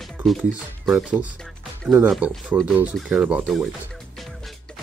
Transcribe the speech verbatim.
cookies, pretzels, and an apple for those who care about the weight.